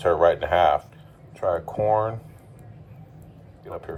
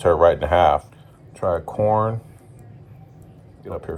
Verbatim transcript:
Tear it right in half. Try corn. Get up here.